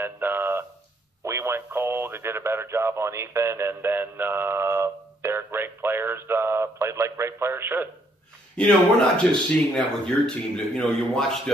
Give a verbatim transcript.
and uh, we went cold. They did a better job on Ethan, and then uh, their great players uh, played like great players should. You know, we're not just seeing that with your team. You know, you watched